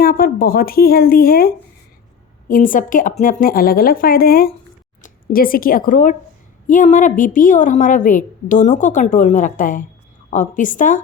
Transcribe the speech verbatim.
यहाँ पर बहुत ही हेल्दी है। इन सब के अपने अपने अलग अलग फ़ायदे हैं। जैसे कि अखरोट, ये हमारा बीपी और हमारा वेट दोनों को कंट्रोल में रखता है। और पिस्ता